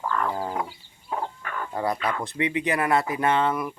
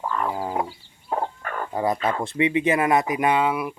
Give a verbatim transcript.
Ayan. Tara, tapos bibigyan na natin ng